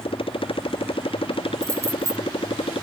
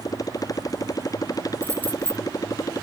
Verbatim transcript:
(no speech)